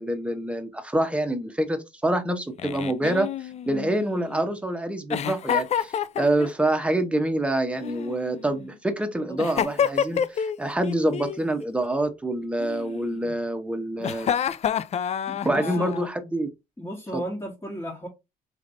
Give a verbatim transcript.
لل لل للأفراح يعني فكرة الفرح نفسه بتبقى مبهرة للعين إمم. وللعروسة والعريس بيفرحوا يعني، آآ فحاجات جميلة يعني، وطَب فكرة الإضاءة بقى إحنا عايزين حد يضبّط لنا الإضاءات وال وال وال وعايزين بُص برضه حد ي بُص هو اتفضل. أنت في كل الأحوا